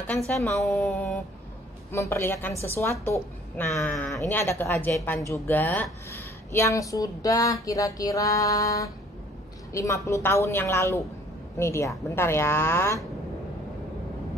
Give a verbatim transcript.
Kan saya mau memperlihatkan sesuatu. Nah, ini ada keajaiban juga yang sudah kira-kira lima puluh tahun yang lalu. Ini dia, bentar ya.